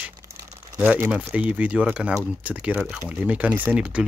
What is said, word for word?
دائما في اي فيديو راه كنعاود نتذكر الاخوان لي ميكانيسيان يبدلوا